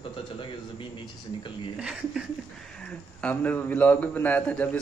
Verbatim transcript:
पता चला कि ज़मीन नीचे से निकल गई है। हमने वो व्लॉग भी बनाया था जब